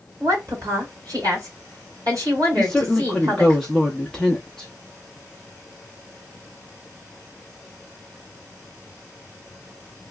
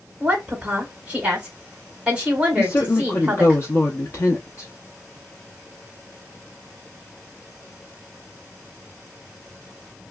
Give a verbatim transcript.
What, Papa? She asked, and she wondered to see how You certainly couldn't go as Lord Lieutenant.